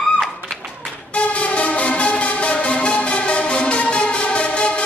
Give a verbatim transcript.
(no speech)